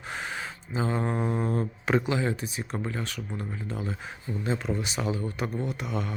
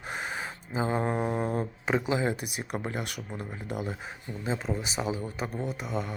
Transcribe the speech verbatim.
приклеїти ці кабеля, щоб вони виглядали, ну, не провисали отак от, а